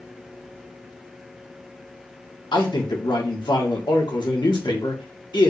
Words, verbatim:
I think that writing violent articles in a newspaper is